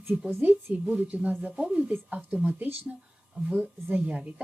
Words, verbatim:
Ці позиції будуть у нас заповнюватись автоматично в заяві.